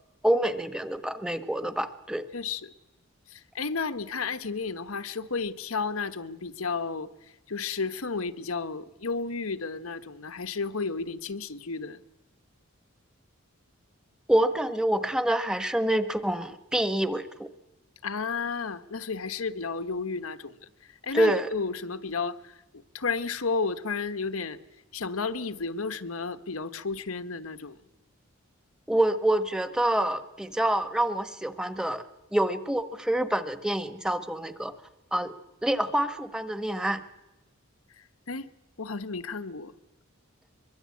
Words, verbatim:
欧美那边的吧，美国的吧，对。确实。哎，那你看爱情电影的话，是会挑那种比较就是氛围比较忧郁的那种的，还是会有一点轻喜剧的？我感觉我看的还是那种 B E 为主。啊，那所以还是比较忧郁那种的。哎，那对，有什么比较？突然一说，我突然有点想不到例子，有没有什么比较出圈的那种？我我觉得比较让我喜欢的有一部是日本的电影，叫做那个呃恋花束般的恋爱。哎，我好像没看过。